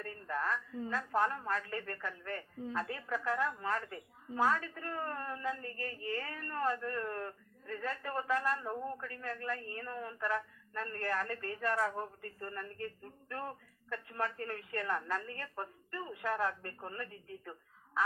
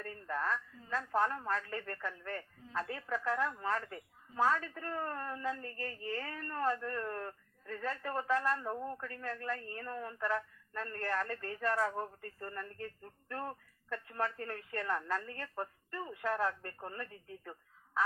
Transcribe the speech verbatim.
ಇರೋದ್ರಿಂದ ನಾನ್ ಫಾಲೋ ಮಾಡ್ಲೇಬೇಕಲ್ವೇ, ಅದೇ ಪ್ರಕಾರ ಮಾಡ್ದೆ. ಮಾಡಿದ್ರು ನನಗೆ ಏನು ಅದು ರಿಸಲ್ಟ್ ಗೊತ್ತಲ್ಲ, ನೋವು ಕಡಿಮೆ ಆಗಲ್ಲ, ಏನೋ ಒಂಥರ ನನ್ಗೆ ಅಲ್ಲೇ ಬೇಜಾರಾಗೋಗ್ಬಿಟ್ಟಿತ್ತು. ನನ್ಗೆ ದುಡ್ಡು ಖರ್ಚು ಮಾಡ್ತಿರೋ ವಿಷಯ ಅಲ್ಲ, ನನಗೆ ಫಸ್ಟ್ ಹುಷಾರಾಗ್ಬೇಕು ಅನ್ನೋದು ಇದ್ದಿತ್ತು.